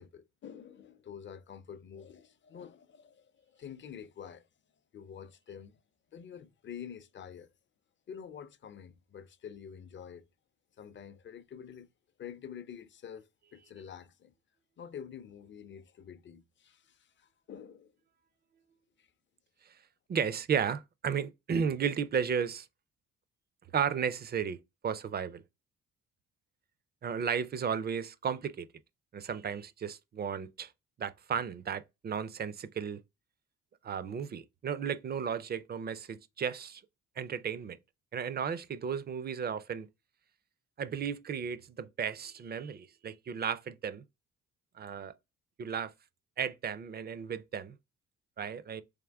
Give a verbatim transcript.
People. Those are comfort movies. No thinking required. You watch them when your brain is tired. You know what's coming, but still you enjoy it. Sometimes predictability, predictability itself, it's relaxing. Not every movie needs to be deep. Yes, yeah. I mean, guilty pleasures are necessary for survival. Uh, life is always complicated. And sometimes you just want that fun, that nonsensical uh, movie. No, like no logic, no message, just entertainment. You know, and honestly, those movies are often, I believe, creates the best memories. Like you laugh at them, uh, you laugh at them and, and with them, right? Like